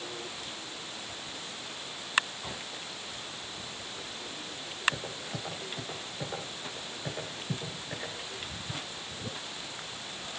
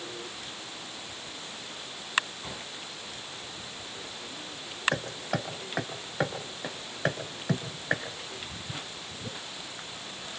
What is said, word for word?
(no speech)